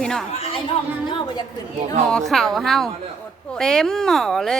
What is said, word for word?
พี่น้องไอ้น้องน้องไปจะขึ้นหม้อข้าวเฮาเต็มหม้อเลย